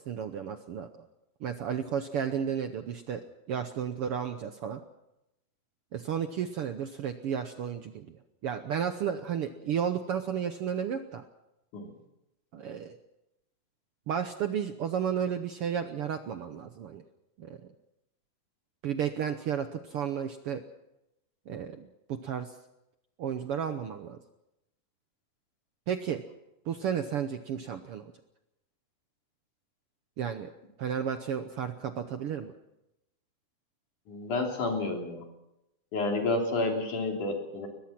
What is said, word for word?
sinir oluyorum aslında. Mesela Ali Koç geldiğinde ne diyordu? İşte yaşlı oyuncuları almayacağız falan. E son iki yüz senedir sürekli yaşlı oyuncu geliyor. Yani ben aslında hani iyi olduktan sonra yaşın önemi yok da. E, başta bir o zaman öyle bir şey yaratmamam lazım hani. E, bir beklenti yaratıp sonra işte e, bu tarz oyuncuları almamam lazım. Peki bu sene sence kim şampiyon olacak? Yani Fenerbahçe farkı kapatabilir mi? Ben sanmıyorum ya. Yani Galatasaray bu sene de yine